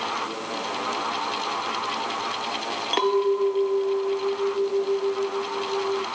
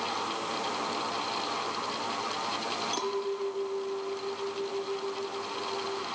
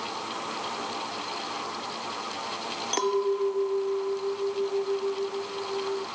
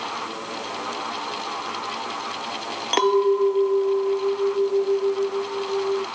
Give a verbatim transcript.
(no speech)